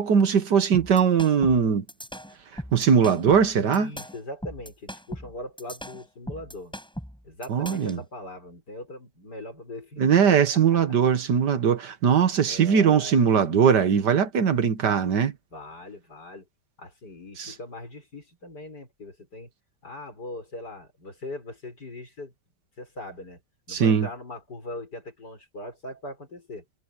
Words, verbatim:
como se fosse, então, um, um simulador, será? Isso, exatamente. Eles puxam agora para o lado do simulador. Exatamente. Olha. Essa palavra. Não tem outra melhor para definir. É, é simulador, simulador. Nossa, se é. virou um simulador aí, vale a pena brincar, né? Vale, vale. Assim, e fica mais difícil também, né? Porque você tem... Ah, vou, sei lá, você, você dirige, você, você sabe, né? Não Sim. vai entrar numa curva a oitenta quilômetros por hora, sabe o que vai acontecer.